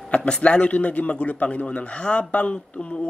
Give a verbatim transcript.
At mas lalo ito naging magulo, Panginoon, ng habang tumuo